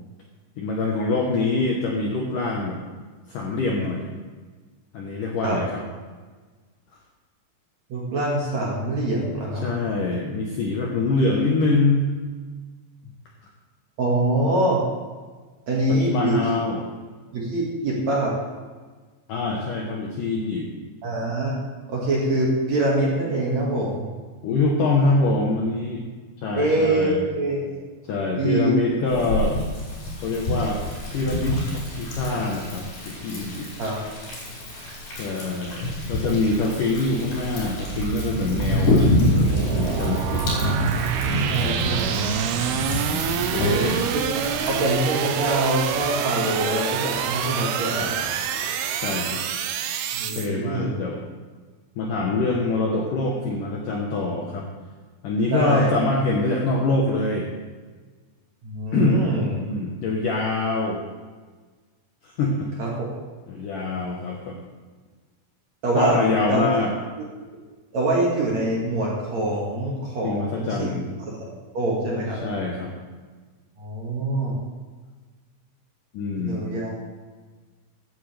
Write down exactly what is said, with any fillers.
หิมะตันของโลกนี้จะมีรูปร่างสามเหลี่ยมหน่อยอันนี้เรียกว่าอะไรครับรูปร่างสามเหลี่ยมนะครับใช่มีสีแบบเหลืองๆนิดนึงอ๋ออันนี้มะนาวอยู่ที่อียิปต์ป่ะครับอ่าใช่ครับอยู่ที่อียิปต์อ่าโอเคคือพีระมิดนั่นเองครับผมอุ้ยถูกต้องครับผมอันนี้ใช่เอใช่ใช่พีระมิดก็เขาเรียกว่าพีระมิดกิซ่านะครับที่ครับเอ่อก็จะมีสฟิงค์อยู่ข้างหน้าสฟิงค์ก็จะเป็นแนวเอาเป็นเรื่องราวใช่เท่มากเดี๋ยวมาถามเรื่องมรดกโลกสิ่งมหัศจรรย์ต่อครับอันนี้ก็สามารถเห็นได้จากนอกโลกเลยยาวๆครับผมยาวครับแต่ว่ายาวมากแต่ว่ายังอยู่ในหมวดของของสิ่งมหัศจรรย์โลกใช่ไหมครับใช่ครับอ๋ออืมยาว